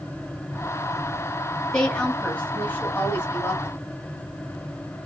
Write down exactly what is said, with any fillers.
Stay at Elmhurst and you shall always be welcome.